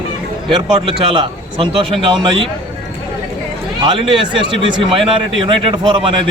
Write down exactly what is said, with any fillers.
ఏర్పాట్లు చాలా సంతోషంగా ఉన్నాయి. All India SC ST BC minority United forum అనేది